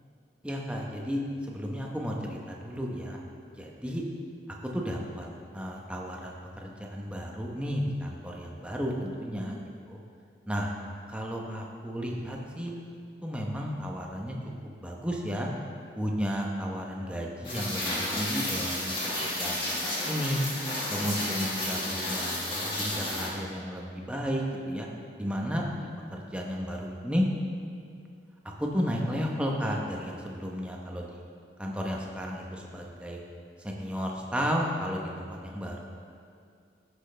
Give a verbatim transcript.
Iya Kak, jadi sebelumnya aku mau cerita dulu ya. Jadi aku tuh dapat eh, tawaran pekerjaan baru nih di kantor yang baru tentunya gitu. Nah, kalau aku lihat sih itu memang tawarannya cukup bagus ya. Punya tawaran gaji yang lebih tinggi dari pekerjaan saat ini. Kemudian juga punya jenjang karir yang lebih baik gitu ya. Dimana di pekerjaan yang baru ini aku tuh naik level Kak dari yang sebelumnya. Kalau di kantor yang sekarang itu sebagai senior staff, kalau di tempat yang baru